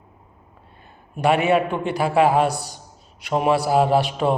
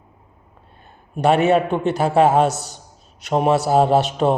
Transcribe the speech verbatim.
দাড়ি আর টুপি থাকা আজ সমাজ আর রাষ্ট্র